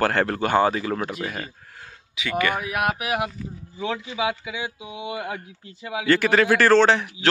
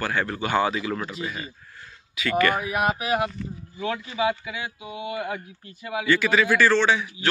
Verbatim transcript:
ऊपर है बिल्कुल, हाँ आधे किलोमीटर पे है, ठीक है। यहाँ पे हम रोड की बात करें तो पीछे वाली ये कितने फीट रोड है?